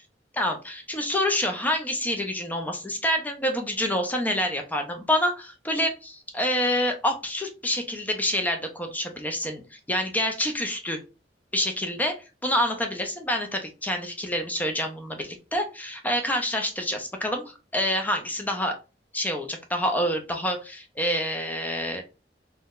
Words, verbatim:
Tamam. Şimdi soru şu, hangi sihirli gücünün olmasını isterdin ve bu gücün olsa neler yapardın? Bana böyle, eee, absürt bir şekilde bir şeyler de konuşabilirsin. Yani gerçeküstü bir şekilde bunu anlatabilirsin. Ben de tabii kendi fikirlerimi söyleyeceğim bununla birlikte. Eee, karşılaştıracağız. Bakalım, eee, hangisi daha şey olacak, daha ağır, daha, eee,